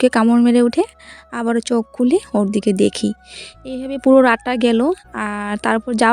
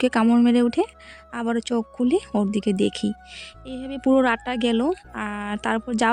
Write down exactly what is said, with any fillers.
মুখে কামড় মেরে উঠে আবারও চোখ খুলে ওর দিকে দেখি। এইভাবে পুরো রাতটা গেল। আর তারপর যা